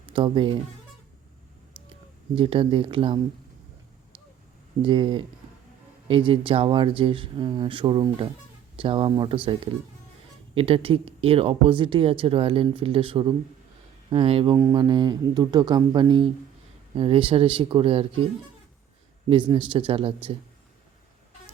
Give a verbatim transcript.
তবে যেটা দেখলাম যে এই যে যাওয়ার যে শোরুমটা যাওয়া মোটরসাইকেল, এটা ঠিক এর অপোজিটেই আছে রয়্যাল এনফিল্ডের শোরুম। হ্যাঁ, এবং মানে দুটো কোম্পানি রেষারেষি করে আর কি বিজনেসটা চালাচ্ছে।